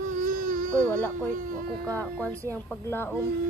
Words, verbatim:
Uy, wala ko, wala ko ka kuan siyang paglaom.